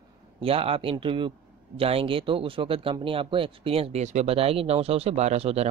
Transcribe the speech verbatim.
या आप इंटरव्यू जाएंगे तो उस वक्त कंपनी आपको एक्सपीरियंस बेस पे बताएगी नौ सौ से बारह सौ दरम।